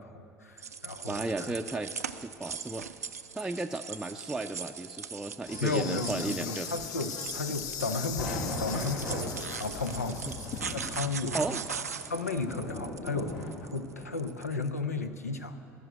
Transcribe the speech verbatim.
妈呀，这个菜哇，这么他应该长得蛮帅的吧？你是说他一个也能换一两个？他就他就长得很长得很胖胖，他他哦，他魅力特别好，他有他有他的人格魅力极强。